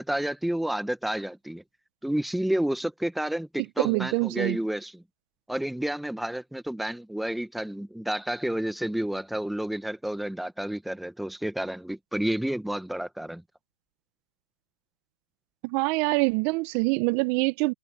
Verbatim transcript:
आ जाती है, वो आदत आ जाती है। तो इसीलिए वो सब के कारण टिकटॉक एकदम, बैन एकदम हो गया सही। यूएस में। और इंडिया में, भारत में तो बैन हुआ ही था, डाटा के वजह से भी हुआ था। उन लोग इधर का उधर डाटा भी कर रहे थे उसके कारण भी, पर ये भी एक बहुत बड़ा कारण था। हाँ यार एकदम सही, मतलब ये जो